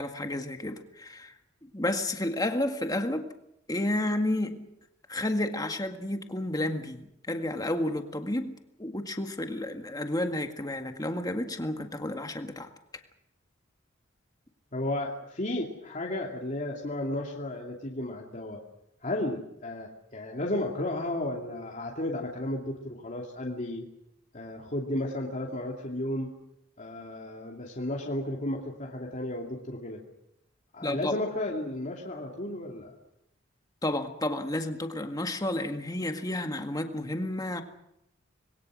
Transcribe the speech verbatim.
في حاجة زي كده. بس في الأغلب في الأغلب يعني خلي الأعشاب دي تكون بلان بي، ارجع الأول للطبيب وتشوف ال- الأدوية اللي هيكتبها لك، لو ما جابتش ممكن تاخد الأعشاب بتاعتك. هو في حاجة اللي هي اسمها النشرة اللي تيجي مع الدواء، هل آه، يعني لازم أقرأها ولا أعتمد على كلام الدكتور وخلاص؟ قال لي آه، خد دي مثلا ثلاث مرات في اليوم، آه، بس النشرة ممكن يكون مكتوب فيها حاجة تانية والدكتور غلط. لا لازم طبعا، أقرأ النشرة على طول ولا؟ طبعا طبعا لازم تقرأ النشرة، لأن هي فيها معلومات مهمة